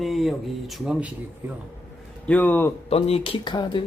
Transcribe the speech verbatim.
여기 중앙실이고요. 요 또니 키카드